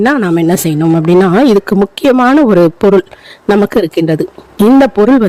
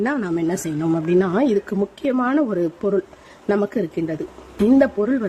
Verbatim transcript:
நாம் என்ன செய்யணும் அப்படின்னா, இதுக்கு முக்கியமான ஒரு பொருள் நமக்கு இருக்கின்றது. இந்த பொருள்